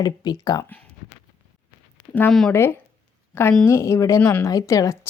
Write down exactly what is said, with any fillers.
അടുപ്പിക്കാം. നമ്മുടെ കഞ്ഞി ഇവിടെ നന്നായി തിളച്ച്